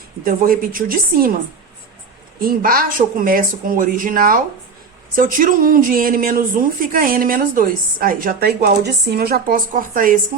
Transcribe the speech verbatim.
Então, eu vou repetir o de cima. E embaixo eu começo com o original. Se eu tiro um de N menos um, fica N menos dois. Aí, já tá igual o de cima, eu já posso cortar esse com